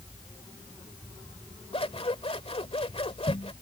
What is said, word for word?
(no speech)